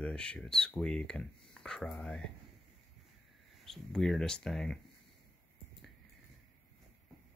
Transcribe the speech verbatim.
She would squeak and cry. It was the weirdest thing.